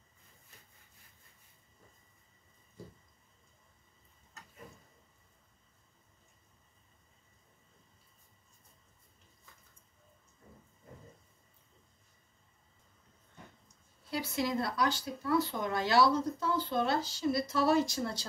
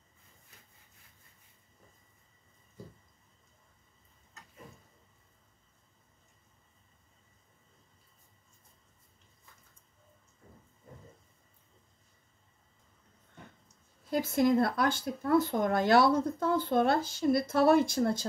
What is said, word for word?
Hepsini de açtıktan sonra, yağladıktan sonra şimdi tava için açalım.